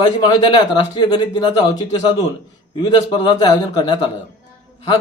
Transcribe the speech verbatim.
शिवाजी महाविद्यालयात राष्ट्रीय गणित दिनाचं औचित्य साधून विविध स्पर्धांचं आयोजन करण्यात आलं.